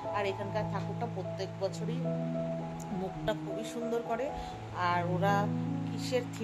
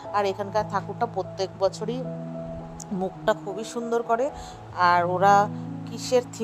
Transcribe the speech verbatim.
আর এখানকার ঠাকুরটা প্রত্যেক বছরই মুখটা খুবই সুন্দর করে। আর ওরা কিসের